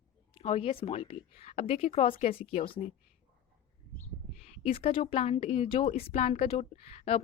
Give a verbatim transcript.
और ये small T. अब देखिए क्रॉस कैसे किया उसने। इसका जो प्लांट जो इस प्लांट का जो